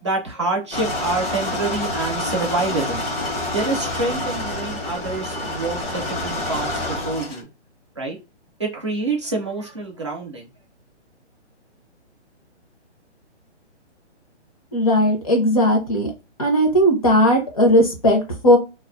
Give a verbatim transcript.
that hardship are temporary and survivable. There is strength in knowing others walk difficult paths before you, right? It creates emotional grounding. Right, exactly. And I think that uh, respect for